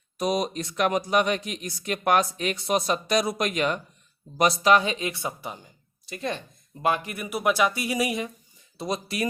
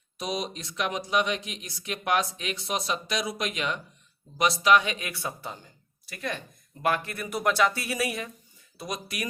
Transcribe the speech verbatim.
तो इसका मतलब है कि इसके पास एक सौ सत्तर रुपया बचता है एक सप्ताह में, ठीक है। बाकी दिन तो बचाती ही नहीं है, तो वो तीन